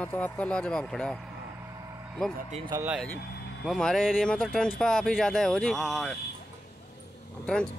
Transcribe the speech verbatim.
तो आपका लाजवाब खड़ा वो तीन साल है जी। वो हमारे एरिया में तो ट्रंच पर आप ही ज़्यादा है हो जी। हाँ ट्रंच